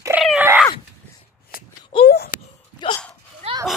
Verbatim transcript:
Oh, ja.